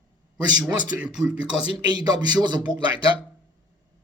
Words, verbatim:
when she wants to improve, because in A E W, she wasn't booked like that.